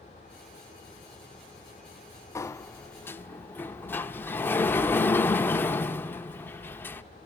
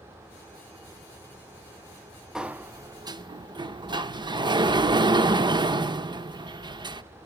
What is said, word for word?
(no speech)